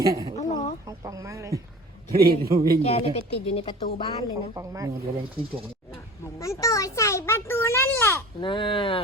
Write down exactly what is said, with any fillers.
อ๋อเหรอของป่องมากเลยนี่ดูวิ่งแกเลยไปติดอยู่ในประตูบ้านเลยนะป่องมากเดี๋ยวเลยที่จกมันตัวใส่ประตูนั่นแหละน่า